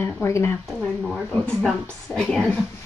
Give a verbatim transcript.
We're gonna have to learn more about mm-hmm. stumps again.